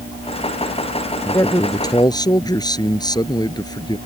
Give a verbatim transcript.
However, the tall soldier seemed suddenly to forget